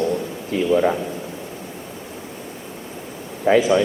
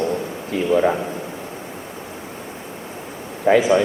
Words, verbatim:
จีวรังใช้สอย